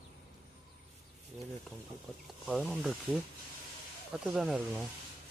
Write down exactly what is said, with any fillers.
ஏழு எட்டு ஒன்பது பத்து பதினொன்று இருக்குது. பத்து தானே இருக்கணும்.